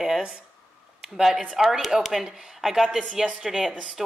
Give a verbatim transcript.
is, but it's already opened. I got this yesterday at the store.